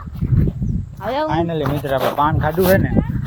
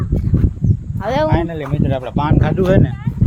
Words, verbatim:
finally મિત્ર આપણે પાન ખાધું છે ને